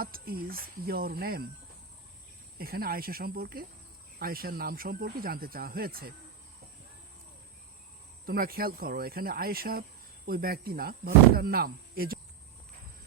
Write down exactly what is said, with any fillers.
What is your name? এখানে আয়েশা সম্পর্কে, আয়েশার নাম সম্পর্কে জানতে চাওয়া হয়েছে। তোমরা খেয়াল করো, এখানে আয়েশা ওই ব্যক্তি না, বরং তার নাম।